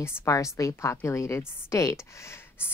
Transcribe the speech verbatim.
sparsely populated state.